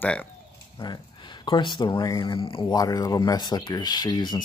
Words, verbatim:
that. Right. Of course, the rain and water that'll mess up your shoes and